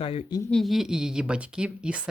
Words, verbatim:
і її, і її батьків, і